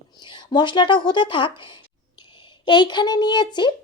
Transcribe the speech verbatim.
মশলাটা হতে থাক। এইখানে নিয়েছি